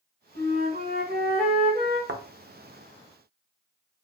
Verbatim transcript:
(no speech)